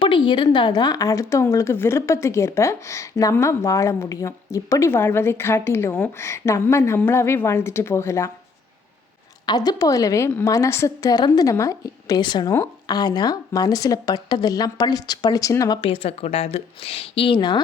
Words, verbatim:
இப்படி இருந்தால் தான் அடுத்தவங்களுக்கு விருப்பத்துக்கு ஏற்ப நம்ம வாழ முடியும். இப்படி வாழ்வதை காட்டிலும் நம்ம நம்மளாவே வாழ்ந்துட்டு போகலாம். அது போலவே மனசை திறந்து நம்ம பேசணும். ஆனால் மனசில் பட்டதெல்லாம் பளிச்சு பளிச்சுன்னு நம்ம பேசக்கூடாது. ஏன்னா